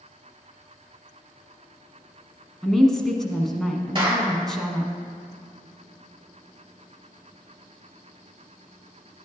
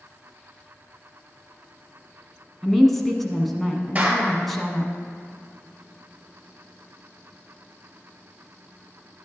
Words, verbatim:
I mean to speak to them tonight and tell them it shall not.